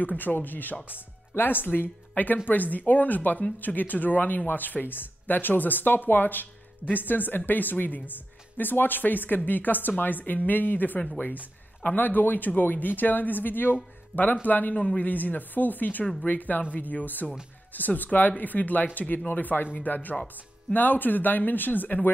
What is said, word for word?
to control G-Shocks. Lastly, I can press the orange button to get to the running watch face. That shows a stopwatch, distance and pace readings. This watch face can be customized in many different ways. I'm not going to go in detail in this video, but I'm planning on releasing a full feature breakdown video soon, so subscribe if you'd like to get notified when that drops. Now to the dimensions and where